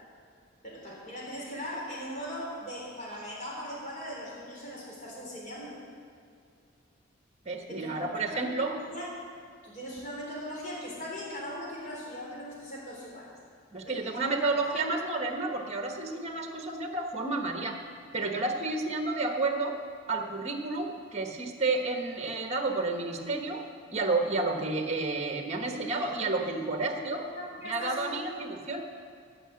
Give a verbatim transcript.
Pero también la tienes que dar en un modo de, para la etapa adecuada de los niños en los que estás enseñando. ¿Ves? Y ahora, por ejemplo... Tú tienes una metodología que está bien, cada uno tiene la suya, no tenemos que ser todos iguales. No, es que yo tengo una metodología más moderna, porque ahora se enseñan las cosas de otra forma, María. Pero yo la estoy enseñando de acuerdo al currículum que existe en, eh, dado por el Ministerio y a lo, y a lo que eh, me han enseñado y a lo que el colegio me ha dado a mí la atribución.